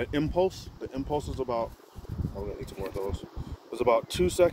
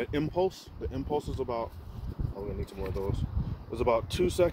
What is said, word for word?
The impulse, the impulse is about, oh, we're gonna need some more of those. It's about two seconds.